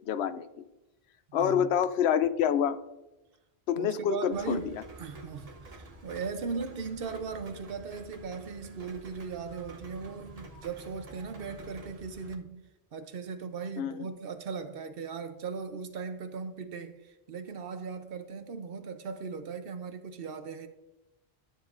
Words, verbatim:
जब आने की। और हाँ। बताओ फिर आगे क्या हुआ, तो तुमने उसके स्कूल बाद कब भाई छोड़ दिया? वो ऐसे मतलब तीन चार बार हो चुका था ऐसे। काफ़ी स्कूल की जो यादें होती हैं वो जब सोचते हैं ना बैठ करके किसी दिन अच्छे से, तो भाई हम्म। बहुत अच्छा लगता है कि यार चलो उस टाइम पे तो हम पिटे, लेकिन आज याद करते हैं तो बहुत अच्छा फील होता है कि हमारी कुछ यादें हैं।